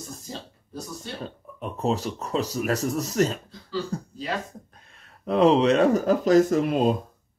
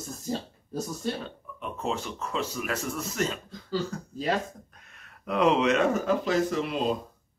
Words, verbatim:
It's a simp. It's a simp. Of course, of course, unless it's a simp. Yes. Oh, man, I'll, I'll play some more.